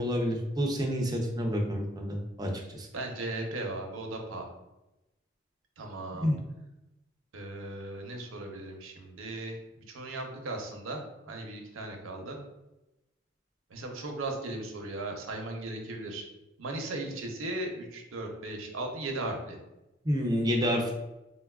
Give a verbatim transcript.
Olabilir. Bu senin inisiyatifine bırakıyorum ben de açıkçası. Bence E H P o abi. O da paha. Tamam. Ee, ne sorabilirim şimdi? Birçoğunu yaptık aslında. Hani bir iki tane kaldı. Mesela bu çok rastgele bir soru ya. Sayman gerekebilir. Manisa ilçesi üç, dört, beş, altı, yedi harfli. Hmm, yedi harf.